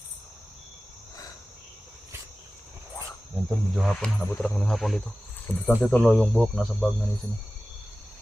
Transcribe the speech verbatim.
Yan tol, medyo hapon. Nabot rin ng hapon dito. Importante tol, yung buhok nasa bag na ni sini.